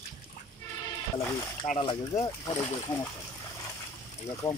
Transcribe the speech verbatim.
তাহলে কাটা লাগে যে পরে যে সমস্যা কম